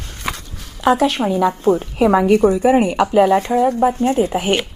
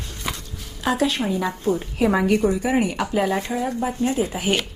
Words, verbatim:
आकाशवाणी नागपूर, हेमांगी कुलकर्णी आपल्याला ठळक बातम्या देत आहे.